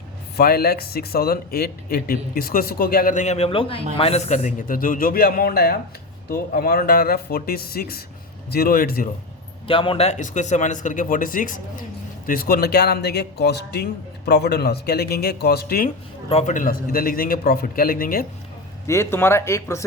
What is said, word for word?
Five lakh six thousand eight eighty. इसको इसको क्या कर देंगे अभी हम लोग माइनस कर देंगे। तो जो जो भी अमाउंट आया तो अमाउंट आ रहा है forty six zero eight zero. क्या अमाउंट आया इसको इससे माइनस करके फोर्टी सिक्स। तो इसको न, क्या नाम देंगे कॉस्टिंग प्रॉफिट एंड लॉस। क्या लिखेंगे कॉस्टिंग प्रॉफिट एंड लॉस। इधर लिख देंगे प्रॉफिट। क्या लिख देंगे ये तुम्हारा एक प्रोसेस